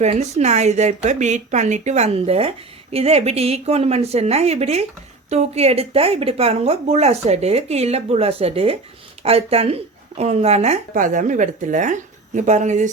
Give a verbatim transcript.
Friends நான் இதை இப்போ பீட் பண்ணிட்டு வந்தேன். இதை எப்படி ஈக்கணும்னு சொன்னால் இப்படி தூக்கி எடுத்தால் இப்படி பாருங்க புலாசடு கீழே புலாசடு அதுதான் ஒழுங்கான பதம் இவ்விடத்தில். இங்கே பாருங்கள் இது